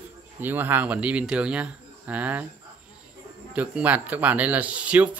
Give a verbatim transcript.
nhưng mà hàng vẫn đi bình thường nhá. Đấy. Trước mặt các bạn đây là siêu